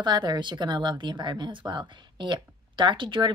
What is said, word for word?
others, you're going to love the environment as well. And yep, Doctor Jordan